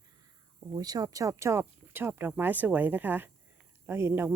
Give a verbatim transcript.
โอ้ชอบชอบชอบชอบดอกไม้สวยนะคะเราเห็นดอก